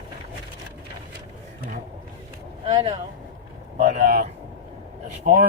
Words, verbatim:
I know. But uh, as far